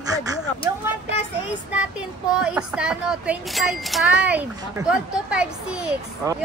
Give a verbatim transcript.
Yung OnePlus Ace natin po is ano, twenty-five five. twelve two five six.